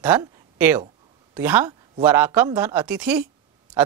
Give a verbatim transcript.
धन एव। तो यहाँ वराकम धन अतिथि